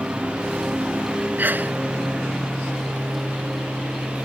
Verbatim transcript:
(no speech)